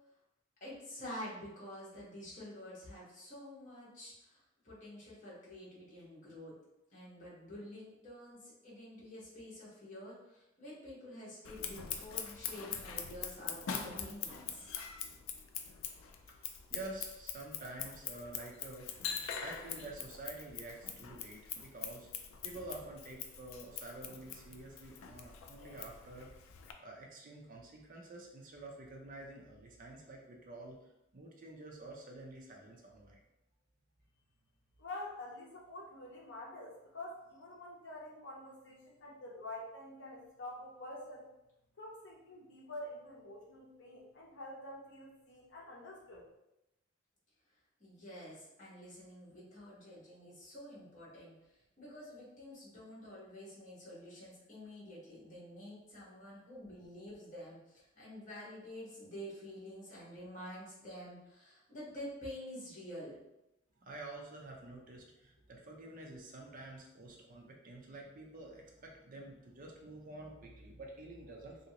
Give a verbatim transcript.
It's sad because the digital worlds have so much potential for creativity and growth. And but bullying turns it into a space of fear where people hesitate before sharing ideas or opinions. Yes, sometimes, uh, like uh, I feel that society reacts too late because people often take uh, cyberbullying seriously uh, only after uh, extreme consequences instead of recognizing early signs like withdrawal, mood changes, or suddenly silence online. Well, early support really matters because even one caring conversation at the right time can stop a person from sinking deeper into emotional pain and help them feel seen and understood. Yes, and listening without judging is so important because victims don't always need solutions immediately. They need someone who believes them and validates their feelings and reminds them that their pain is real. I also have noticed that forgiveness is sometimes forced on victims, like people expect them to just move on quickly, but healing doesn't